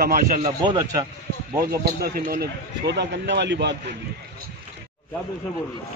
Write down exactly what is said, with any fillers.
माशाल्लाह बहुत अच्छा, बहुत ज़बरदस्त इन्होंने सौदा करने वाली बात बोली। क्या पैसे बोल रहे हैं?